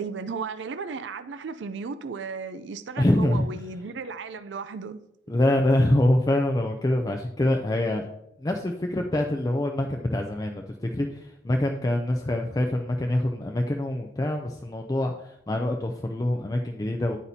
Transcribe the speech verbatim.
تقريبا هو غالبا هيقعدنا احنا في البيوت ويشتغل هو ويدير العالم لوحده. لا لا هو فعلا هو كده، فعشان كده هي نفس الفكرة بتاعت اللي هو المكن بتاع زمان. لو تفتكري المكن كان الناس كانت خايفة المكن ياخد من أماكنهم وبتاع، بس الموضوع مع الوقت وفر لهم أماكن جديدة